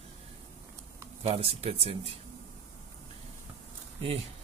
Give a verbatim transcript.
dvadeset pet centi. I